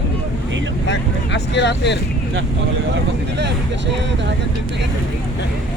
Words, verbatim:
আজকে রাতের